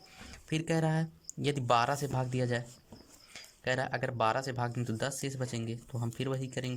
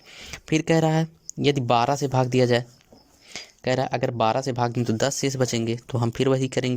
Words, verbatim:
फिर कह रहा है यदि बारह से भाग दिया जाए, कह रहा है अगर बारह से भाग दें तो दस शेष बचेंगे, तो हम फिर वही करेंगे।